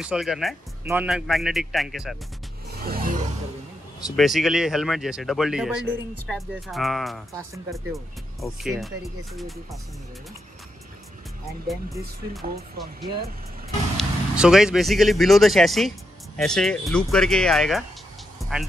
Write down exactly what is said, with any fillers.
Install करना है non magnetic tank के साथ। सो बेसिकली हेलमेट जैसे double D double D ring strap जैसा हाँ फास्टन करते हो ओके सेम तरीके से ये भी फास्टन हो जाएगा and then this will go from here. So guys basically below the chassis ऐसे लूप करके आएगा एंड